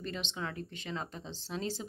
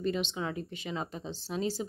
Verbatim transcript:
videos का notification आप तक आसानी से